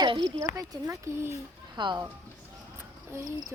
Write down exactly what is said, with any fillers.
Video pa naকি. Ha.